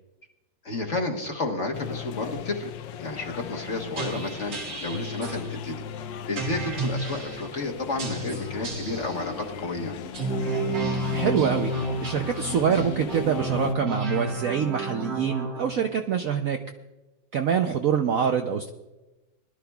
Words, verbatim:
هي فعلًا الثقة والمعرفة في السوق برضه بتفرق، يعني شركات مصرية صغيرة مثلًا لو لسه مثلًا بتبتدي، إزاي تدخل أسواق إفريقية طبعًا من غير إمكانيات كبيرة أو علاقات قوية؟ حلو أوي. الشركات الصغيرة ممكن تبدأ بشراكة مع موزعين محليين أو شركات ناشئة هناك. كمان حضور المعارض أو